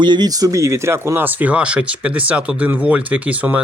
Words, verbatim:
Уявіть собі, вітряк у нас фігашить п'ятдесят один вольт в якийсь момент.